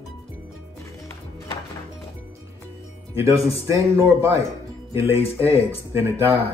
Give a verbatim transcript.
It doesn't sting nor bite. It lays eggs, then it dies.